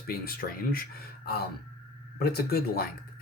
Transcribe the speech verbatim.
being strange, um, but it's a good length.